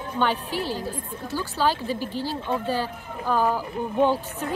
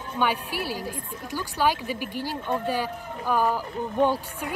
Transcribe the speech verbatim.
my feelings. It's, it looks like the beginning of the uh, World Series.